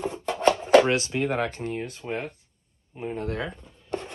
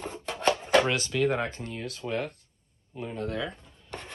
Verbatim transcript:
Frisbee that I can use with Luna there.